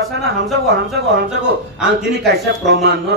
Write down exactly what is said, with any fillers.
sana hamzaku hamzaku hamzaku ang kini kaisa praman